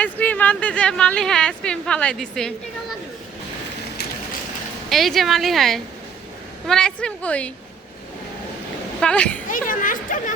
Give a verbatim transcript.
ice cream আনতে যায় মালি হ্যাঁ আইসক্রিম ফালাই দিছে এই যে মালি হ্যাঁ তোমার আইসক্রিম কই ফালাই